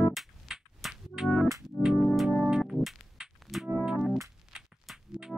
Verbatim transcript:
(no speech)